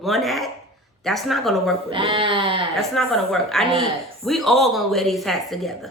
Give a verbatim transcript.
one hat, that's not going to work with Facts. me. That's not going to work. Facts. I need, we all going to wear these hats together.